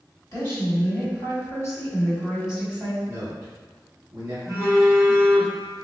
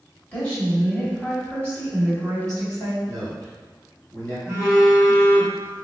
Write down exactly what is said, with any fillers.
"Does she mean it?" cried Percy in the greatest excitement. "No. When that